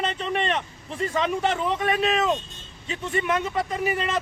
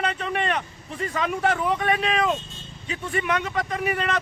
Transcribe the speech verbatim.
ਚਾਹੁੰਦੇ ਆ ਤੁਸੀਂ ਸਾਨੂੰ ਤਾਂ ਰੋਕ ਲੈਂਦੇ ਹੋ ਕਿ ਤੁਸੀਂ ਮੰਗ ਪੱਤਰ ਨਹੀਂ ਦੇਣਾ।